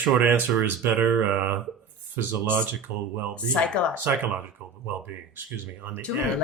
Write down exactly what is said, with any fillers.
Short answer is better uh, physiological well-being. Psychological. Psychological well-being, excuse me. On the end.